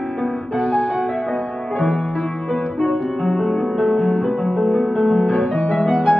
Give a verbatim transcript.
(no speech)